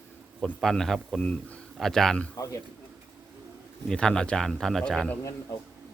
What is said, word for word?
คนปั้นนะครับคนอาจารย์นี่ท่านอาจารย์ท่านอาจารย์